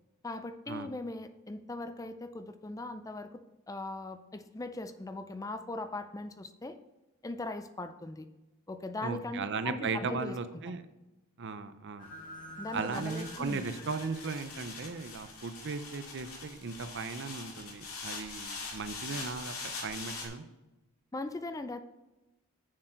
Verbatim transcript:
కాబట్టి ఆ! మేము ఎ ఎంతవరకైతే కుదురుతుందో అంతవరకు ఆహ్, ఎస్టిమేట్ చేసుకుంటాం. ఓకే. మా ఫోర్ అపార్ట్‌మెంట్స్ వస్తే ఎంత రైస్ పడుతుంది. ఓకే. ఓకే. దానికంటే అలానే దానికి బయట డబుల్ వాళ్ళొస్తే తీసుకుంటాం. ఆ! ఆ! దానికి అలానే డబలేసి కొన్ని రెస్టారెంట్స్‌లో ఏంటంటే ఇలా ఫుడ్ వేస్టేజ్ చేస్తే ఇంత ఫైన్ అని ఉంటుంది. అది మంచిదేనా అలా ఫైన్ పెట్టడం? మంచిదేనండి.